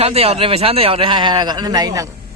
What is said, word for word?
Santai order, santai order. Hai hai, ano na inang.